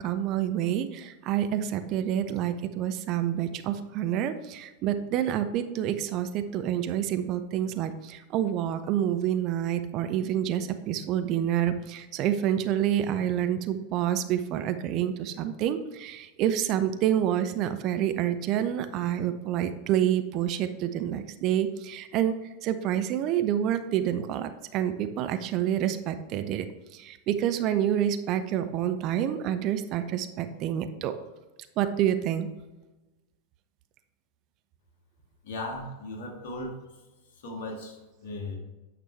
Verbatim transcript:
come my way, I accepted it like it was some badge of honor, but then a bit too exhausted to enjoy simple things like a walk, a movie night, or even just a peaceful dinner. So eventually, I learned to pause before agreeing to something. If something was not very urgent, I would politely push it to the next day. And surprisingly, the world didn't collapse and people actually respected it. Because when you respect your own time, others start respecting it too. What do you think? Yeah, you have told so much. Uh,